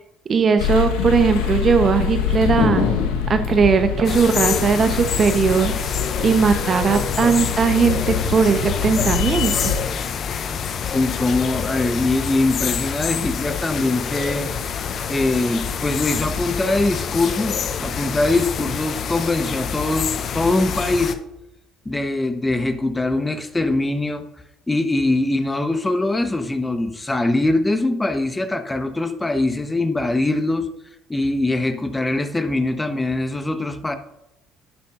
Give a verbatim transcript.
Y eso, por ejemplo, llevó a Hitler a, a creer que su raza era superior y matar a tanta gente por ese pensamiento. En cómo, eh, y, y impresiona de Hitler también que eh, pues lo hizo a punta de discursos, a punta de discursos convenció a todos, todo un país de, de ejecutar un exterminio y, y, y no solo eso, sino salir de su país y atacar otros países e invadirlos y, y ejecutar el exterminio también en esos otros países.